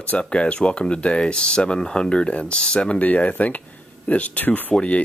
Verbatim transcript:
What's up, guys? Welcome to day seven hundred seventy, I think. It is two forty-eight